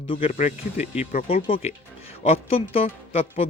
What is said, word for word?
উদ্যোগের প্রেক্ষিতে এই প্রকল্পকে অত্যন্ত তৎপর